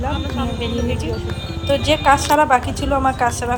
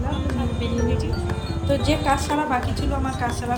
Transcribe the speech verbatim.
ভেঙে নিয়েছি। তো যে কাজ সারা বাকি ছিল আমার কাজ সারা